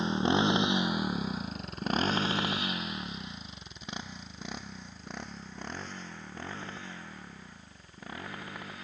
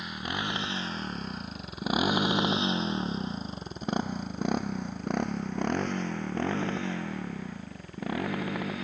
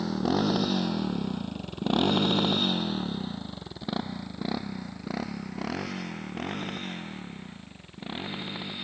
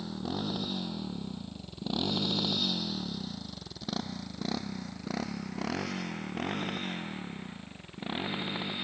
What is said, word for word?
(no speech)